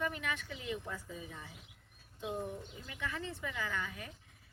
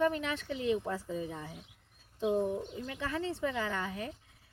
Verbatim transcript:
विनाश के लिए उपवास करे जा रहा है। तो इनमें कहानी इस प्रकार है